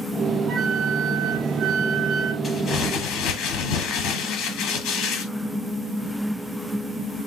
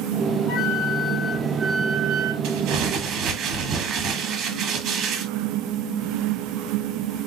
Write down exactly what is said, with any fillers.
(no speech)